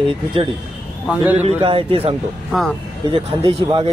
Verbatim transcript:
ही खिचडी वेगळी काय आहे ते सांगतो. हा, हे जे खानदेशी भाग आहे